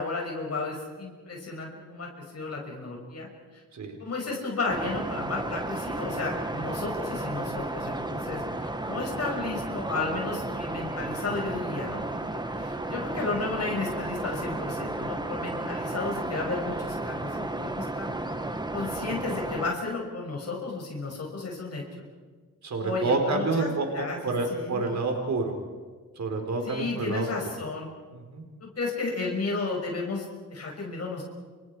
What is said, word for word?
Ahora digo, guau, es impresionante cómo ha crecido la tecnología. Sí. Como dices tú, para bien o para mal, pero ha crecido, o sea, nosotros hicimos eso. Entonces, no estar listo, o al menos ni mentalizado, yo diría, ¿no? Yo creo que lo nuevo nadie está listo al cien por ciento, ¿no? Pero mentalizados de que va a haber muchos cambios. Tenemos que estar conscientes de que va a hacerlo con nosotros o sin nosotros es un hecho. Sobre Oye, todo cambios muchas po- por el, gracias. por el lado oscuro. Sobre todo cambios Sí, por el lado tienes oscuro. razón. Ujú. ¿Tú crees que el miedo debemos dejar que el miedo nos